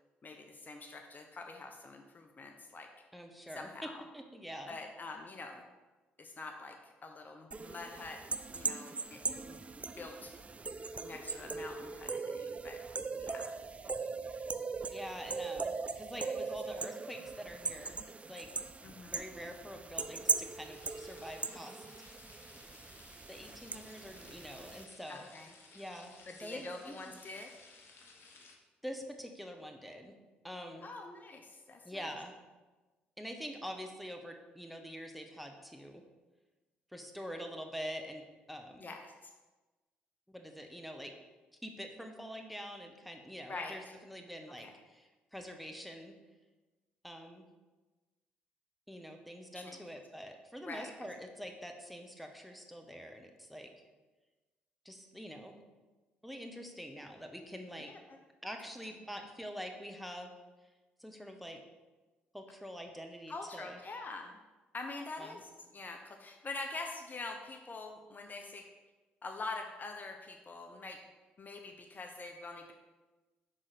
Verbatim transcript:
maybe the same structure, probably have some improvements, like, I'm sure. somehow, Yeah. but, um, you know, it's not like a little mud hut, you know, built next to a mountain kinda thing, but yeah. Yeah, and, um 'cause, like, with all the earthquakes that are here, it's, like, Mhm. very rare for buildings to kind of survive past the eighteen hundreds or, you know, and so Okay. yeah, But so the they adobe ones did? This particular one did. Um, Oh, nice, that's nice. yeah, and I think obviously over, you know, the years they've had to restore it a little bit and, um Yes. what is it, you know, like, keep it from falling down and kind you know, Right. there's definitely been, like, Okay. preservation, um you know, things done to it, Changes. but for the most Right. part, it's like that same structure is still there, and it's, like, just, you know, really interesting now that we can, like, Yeah, that actually fi feel like we have some sort of, like, cultural identity Cultural, to yeah. I mean, that Yeah. is, yeah, cul but I guess, you know, people, when they say a lot of other people might maybe because they've only b